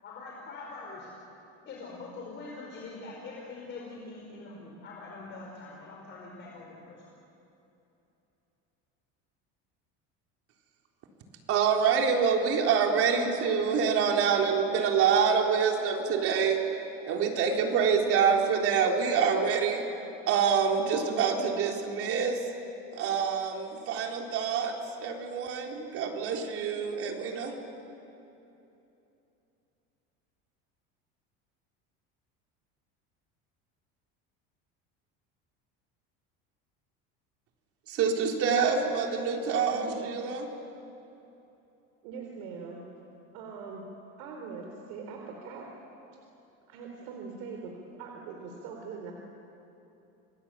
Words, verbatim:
All right, Proverbs is a book of wisdom, and it's got everything that we need in the book. All right, I'm done talking. I'm gonna turn this back over to Crystal. All righty, well, we are ready to head on out. It's been a lot of wisdom today, and we thank and praise God for that. We are ready, um, just about to dismiss. Um, final thoughts, everyone. God bless you, Edwina. Sister Steph, Mother Newton, Sheila. Yes, ma'am. Um, I wanted to say, I forgot. I had something to say, but I, it was so good. And I